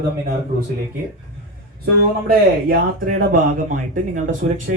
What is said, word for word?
Minar ക്രൂസിലേക്ക്. So നമ്മുടെ യാത്രയുടെ ഭാഗമായിട്ട് നിങ്ങളുടെ സുരക്ഷ